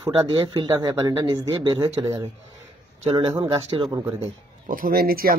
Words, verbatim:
ফুটা দিয়ে ফিল্টার হয়ে পানিটা নিচ দিয়ে বের হয়ে চলে যাবে। চলুন এখন গাছটি রোপণ করে দেই। প্রথমে নিচে